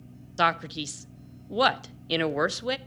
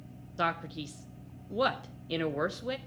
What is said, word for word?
Socrates, what, in a worse way?